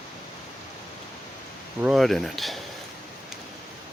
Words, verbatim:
Right in it.